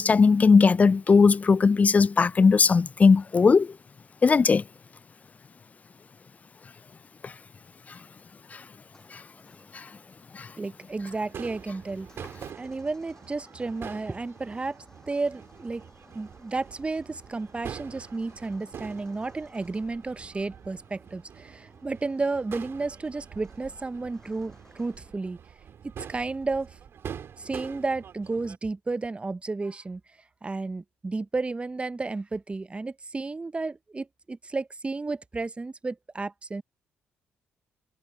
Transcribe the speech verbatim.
understanding can gather those broken pieces back into something whole, isn't it? Like exactly, I can tell. And even it just rem- uh, and perhaps they're like that's where this compassion just meets understanding, not in agreement or shared perspectives, but in the willingness to just witness someone true truthfully. It's kind of seeing that goes deeper than observation, and deeper even than the empathy, and it's seeing that it's it's like seeing with presence, with absence.